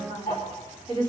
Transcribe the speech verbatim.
It is